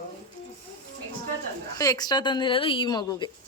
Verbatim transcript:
extra ತಂದಿರೋದು ಈ ಮಗುಗೆ